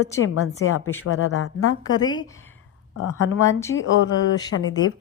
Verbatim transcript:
सच्चे मन से आप ईश्वराराधना करें। हनुमान जी और शनिदेव